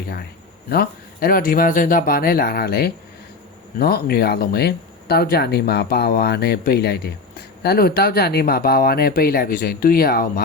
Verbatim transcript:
ထားတယ်နော်အဲ့တော့ဒီမှာဆိုရင်တော့ဘာနဲ့လာထားလဲနော်အမျိုးအလုံးပဲတောက်ကြနေမှာပါဝါနဲ့ပိတ်လိုက်တယ်အဲ့လိုတောက်ကြနေမှာပါဝါနဲ့ပိတ်လိုက်ပြီဆိုရင်သူ့ရအောင်